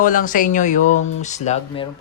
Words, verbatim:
Lang sa inyo yung slug, meron